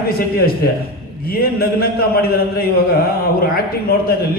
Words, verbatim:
ಶೆಟ್ಟಿ ಅಷ್ಟೇ. ಏನು ನಗ್ನಗ್ತಾ ಮಾಡಿದಾರೆ ಅಂದರೆ ಇವಾಗ ಅವ್ರು ಆ್ಯಕ್ಟಿಂಗ್ ನೋಡ್ತಾ ಇದ್ದಾರೆ.